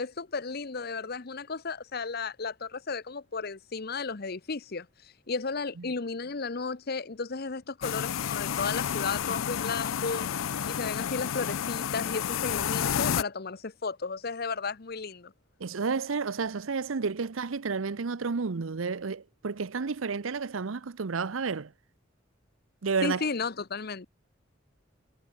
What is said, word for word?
Es súper lindo, de verdad, es una cosa, o sea, la, la torre se ve como por encima de los edificios y eso la iluminan en la noche, entonces es de estos colores como de toda la ciudad, rojo y blanco, y se ven así las florecitas y eso se ilumina como para tomarse fotos, o sea, es de verdad es muy lindo. Eso debe ser, o sea, eso se debe sentir que estás literalmente en otro mundo, debe- eh, porque es tan diferente a lo que estamos acostumbrados a ver. De Sí, verdad. sí, no, totalmente.